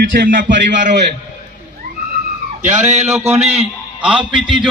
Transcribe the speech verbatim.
છે એમના પરિવારોએ, ત્યારે એ લોકોની આવપીતી